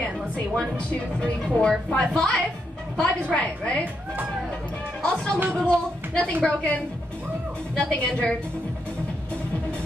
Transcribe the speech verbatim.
And let's see, one, two, three, four, five. Five? Five is right, right? All still movable, nothing broken, nothing injured.